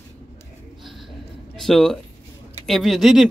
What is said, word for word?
So if you didn't